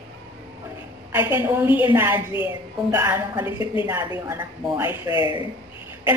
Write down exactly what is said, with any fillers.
I can only imagine kung gaano kadisiplinado yung anak mo, I swear.